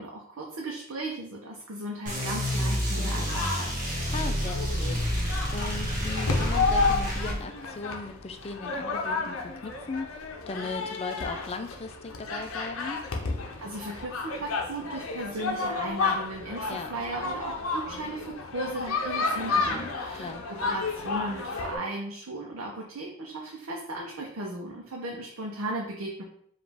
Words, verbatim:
oder auch kurze Gespräche, sodass Gesundheit ganz leicht in den Alltag passt. Ah, sehr schön. Weil die solche mobilen Aktionen mit bestehenden Angeboten verknüpfen, damit Leute auch langfristig dabei bleiben. Also verknüpfen kannst du durch persönliche Einladungen, Infoflyer oder auch Gutscheine für Kurse mit Interessenten. Kooperationen mit Vereinen, Schulen oder Apotheken schaffen feste Ansprechpersonen und verbinden spontane Begegnungen